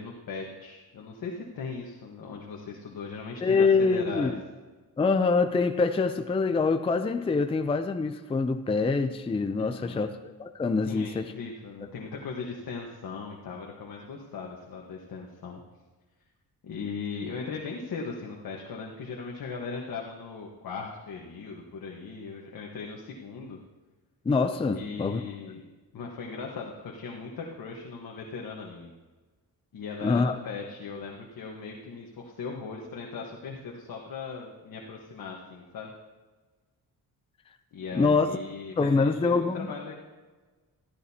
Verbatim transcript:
no PET. Eu não sei se tem isso onde você estudou. Geralmente tem nas federais. Tem. Aham, tem Pet, é super legal. Eu quase entrei. Eu tenho vários amigos que foram do Pet. Nossa, eu achava super bacana as Sim, é iniciativas. incrível, né? Tem muita coisa de extensão e tal. Era o que eu mais gostava, esse lado da extensão. E eu entrei bem cedo assim no PET, que eu lembro que geralmente a galera entrava no quarto período, por aí. Eu, eu entrei no segundo. Nossa, logo. E. Mas foi engraçado, porque eu tinha muita crush numa veterana minha. E ela era do Ah, PET, e eu lembro que eu meio que me esforcei horrores pra entrar super cedo só pra me aproximar, assim, sabe? E nossa, aí. pelo Mas menos deu foi um algum. trabalho legal.